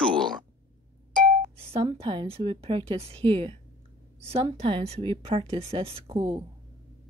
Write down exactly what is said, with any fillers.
Stool. Sometimes we practice here. Sometimes we practice at school.